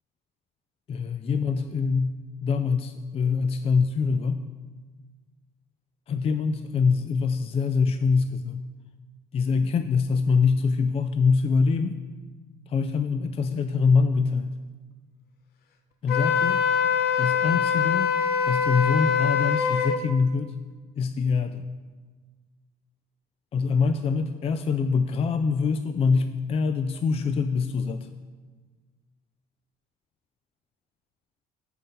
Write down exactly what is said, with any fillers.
Äh, jemand in damals, äh, als ich da in Syrien war, hat jemand eins etwas sehr, sehr Schönes gesagt. Diese Erkenntnis, dass man nicht so viel braucht, um zu überleben, habe ich dann mit einem etwas älteren Mann geteilt. Er sagte, das Einzige, was den Sohn Adams sättigen wird, ist die Erde. Also er meinte damit, erst wenn du begraben wirst und man dich Erde zuschüttet, bist du satt.